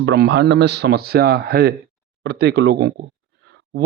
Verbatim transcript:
ब्रह्मांड में समस्या है प्रत्येक लोगों को,